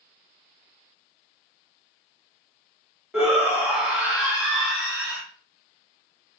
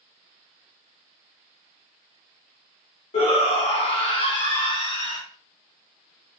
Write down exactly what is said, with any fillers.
(no speech)